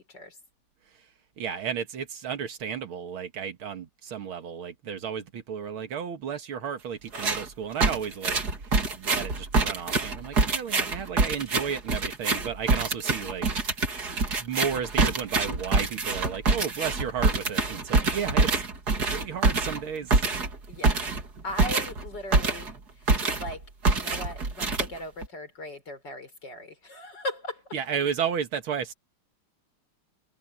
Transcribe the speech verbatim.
teachers. Yeah, and it's it's understandable, like, I on some level. Like, there's always the people who are like, oh, bless your heart for, like, teaching middle school, and I always, like, let it just run off, and I'm like, it's really not bad, like, I enjoy it and everything, but I can also see, like, more as the years went by, why people are like, oh, bless your heart with it, and it's like, yeah, it's pretty hard some days. Yeah, I literally, like, you know what, once they get over third grade, they're very scary. Yeah, it was always, that's why I